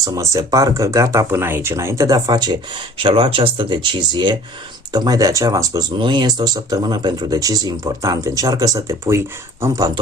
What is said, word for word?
să mă separ, că gata până aici. Înainte de a face și a lua această decizie, tocmai de aceea v-am spus, nu este o săptămână pentru decizii importante. Încearcă să te pui în pantofi